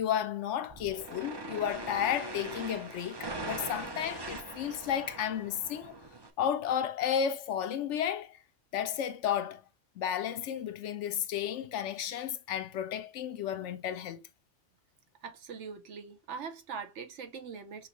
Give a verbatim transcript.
You are not careful, you are tired taking a break, but sometimes it feels like I'm missing out or a falling behind. That's a thought, balancing between the staying connections and protecting your mental health. Absolutely. I have started setting limits